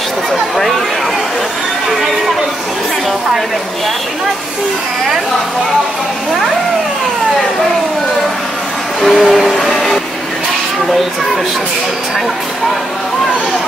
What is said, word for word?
There's a rain now. We might see them. Wow! There's loads of fish in the tank.